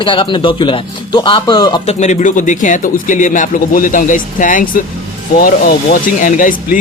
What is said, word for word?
आपने दो क्यों लगाया। तो आप अब तक मेरे वीडियो को देखे हैं तो उसके लिए मैं आप लोगों को बोल देता हूँ guys, thanks for watching and guys please